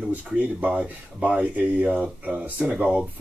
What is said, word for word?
It was created by by a uh, uh, synagogue